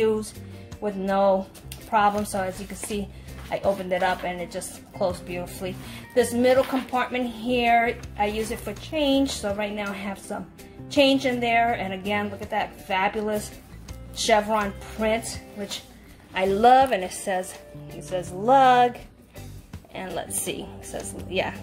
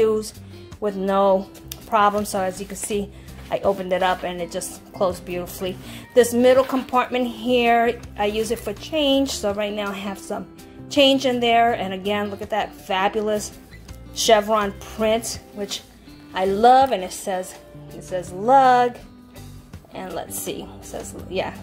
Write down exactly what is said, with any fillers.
with no problem. So as you can see, I opened it up and it just closed beautifully. This middle compartment here, I use it for change. So right now I have some change in there. And again, look at that fabulous chevron print, which I love. And it says, it says lug. And let's see, it says, yeah,